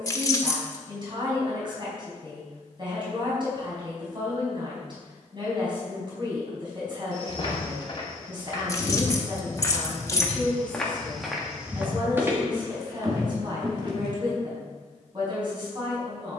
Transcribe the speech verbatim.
It seemed that, entirely unexpectedly, there had arrived at Padley the following night no less than three of the Fitzherbert family, Mister Anthony, the seventh son, and two of his sisters, as well as Miss Fitzherbert's wife, who rode with them, whether as a spy or not.